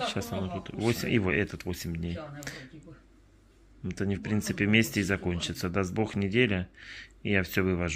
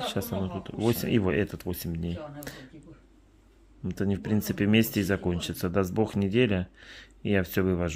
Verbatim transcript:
Сейчас оно тут восемь, и вот этот восемь дней. Вот они, в принципе, вместе и закончатся. Даст Бог, неделя, и я все вывожу.